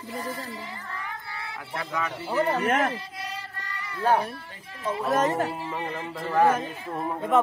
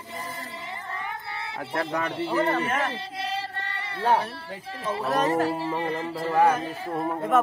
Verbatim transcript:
अच्छा बांट दीजिए ला। ओम मंगलम भगवान विष्णु मंगलम